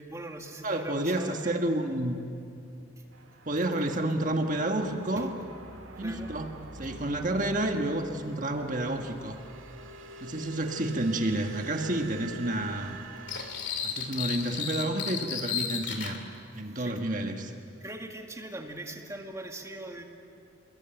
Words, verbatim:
Bueno, no sé si claro, podrías hacer un... Podrías realizar un tramo pedagógico y listo. Seguís con la carrera y luego haces un tramo pedagógico. No sé si eso existe en Chile. Acá sí tenés una... Haces una orientación pedagógica y eso te permite enseñar en todos los niveles. Creo que aquí en Chile también existe algo parecido de...